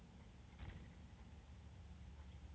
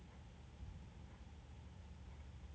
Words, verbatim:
(no speech)